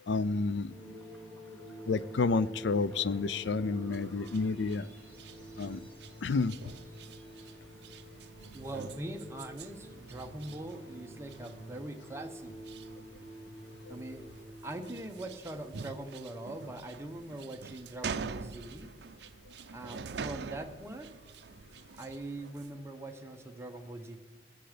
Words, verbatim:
um, like common tropes on the shonen media. media. Um, Well, being honest, Dragon Ball is like a very classic. I mean, I didn't watch Dra- Dragon Ball at all, but I do remember watching Dragon Ball Z. Um, from that one, I remember watching also Dragon Ball Z.